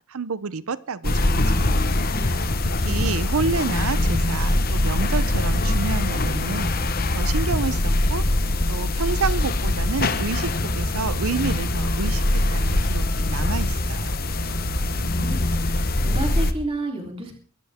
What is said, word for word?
한복을 입었다고 전해집니다. 특히 혼례나 제사 또 명절처럼 중요한 날에는 더 신경을 썼고 또 평상복보다는 의식 속에서 의미를 더 의식했다는 기록이 남아 있어요. 음. 문화색이나 요런 도